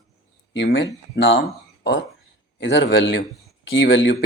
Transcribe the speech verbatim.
email, नाम और इधर वैल्यू, की वैल्यू